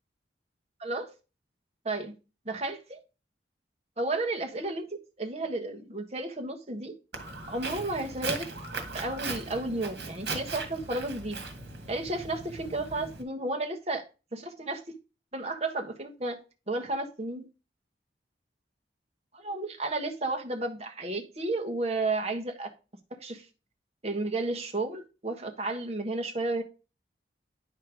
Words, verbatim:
خلاص. طيب دخلتي. اولا الاسئله اللي انت بتساليها اللي قلتيها لي في النص دي عمرهم ما هيسهلوا لك في اول اول يوم. يعني انت لسه واحده متخرجه جديد، يعني شايف نفسك فين كمان خمس سنين؟ هو انا لسه اكتشفت نفسي عشان اعرف ابقى فين كمان خمس سنين؟ ولو مش انا لسه واحده ببدا حياتي وعايزه استكشف المجال الشغل واتعلم من هنا شويه